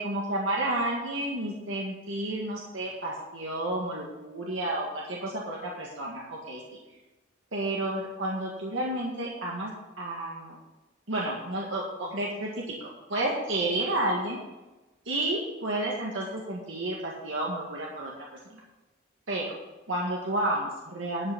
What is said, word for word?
Como que amar a alguien y sentir, no sé, pasión o lujuria o cualquier cosa por otra persona, okey, sí. Pero cuando tú realmente amas a bueno, no, o o re rectifico, puedes querer a alguien y puedes entonces sentir pasión o locura por otra persona, pero cuando tú amas realmente